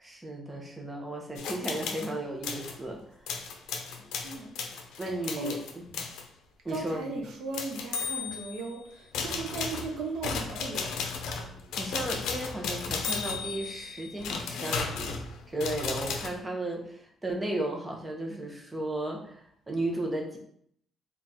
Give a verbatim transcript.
是的，是的，哇塞，听起来就非常有意思。那你，你说，刚才你说你在看哲优，就是现在是更到哪里了？好像今天好像才看到第十集还是十二集之类的，我看他们的内容好像就是说，女主的